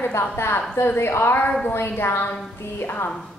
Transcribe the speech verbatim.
about that, though they are going down the um,